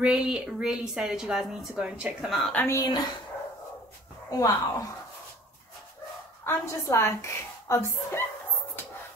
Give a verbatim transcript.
Really, really say that you guys need to go and check them out. I mean, wow. I'm just like obsessed